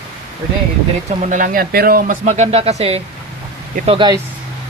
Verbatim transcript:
Pwede, diretso mo na lang yan. Pero mas maganda kasi ito guys,